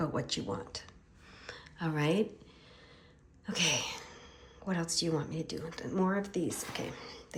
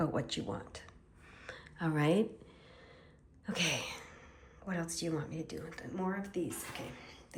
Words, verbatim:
about what you want. All right? Okay. What else do you want me to do? More of these. Okay.